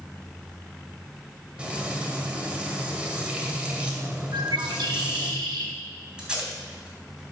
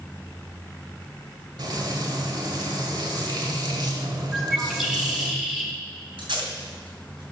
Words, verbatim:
(no speech)